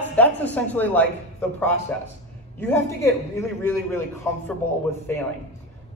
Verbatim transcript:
That's essentially like the process. You have to get really, really, really comfortable with failing.